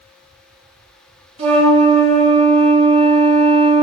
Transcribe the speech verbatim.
(no speech)